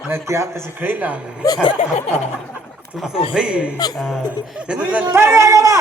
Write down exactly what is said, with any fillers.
नाही ती आताची खळी ना तुमचं भाई